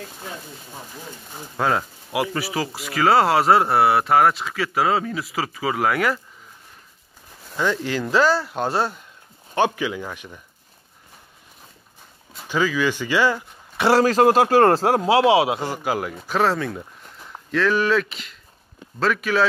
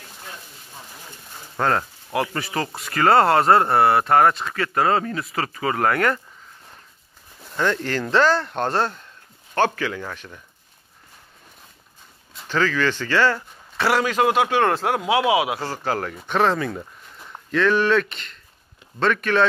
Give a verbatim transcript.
Mana oltmish to'qqiz kilo hozir tara chiqib ketdi, minus turibdi ko'rdinglarmi? Ana endi hozir olib keling ashida. Tirik vesiga qirq ming so'mga tortib beraverasizlar, mabodo qiziqqanlarga. qirq mingda. ellik bir kilo